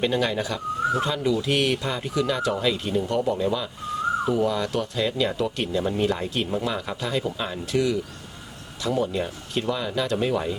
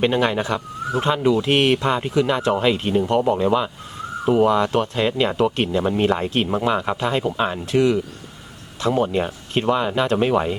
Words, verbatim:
เป็นยังไงนะครับทุกท่านดูที่ภาพที่ขึ้นหน้าจอให้อีกทีหนึ่งเพราะบอกเลยว่าตัวตัวเทสเนี่ยตัวกลิ่นเนี่ยมันมีหลายกลิ่นมากๆครับถ้าให้ผมอ่านชื่อทั้งหมดเนี่ยคิดว่าน่าจะไม่ไหว